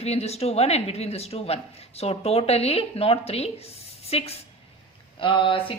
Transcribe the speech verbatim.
between this two one and between this two one. So totally not three, six uh, six